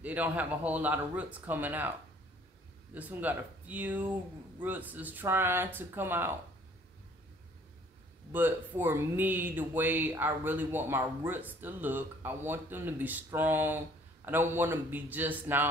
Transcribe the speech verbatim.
they don't have a whole lot of roots coming out. This one got a few roots that's trying to come out. But for me, the way I really want my roots to look, I want them to be strong. I don't want them to be just now